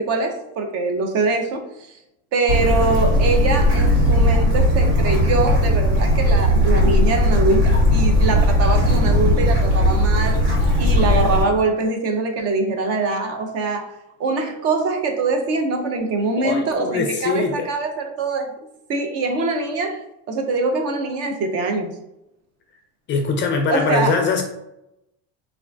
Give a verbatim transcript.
cuál es, porque no sé de eso, pero ella en su mente se creyó de verdad que la, la niña era una adulta y la trataba como una adulta y la trataba mal y la agarraba a golpes diciéndole que le dijera la edad, o sea, unas cosas que tú decías, ¿no? Pero en qué momento, Ay, o sea, en qué cabeza cabe hacer todo esto. Sí, y es una niña, o sea, te digo que es una niña de siete años. Y escúchame, para, o para sea, esas